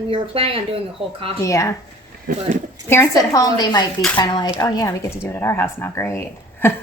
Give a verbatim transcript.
We were planning on doing a whole costume. Yeah. But parents at home, they might be kind of like, oh yeah, we get to do it at our house now. Great.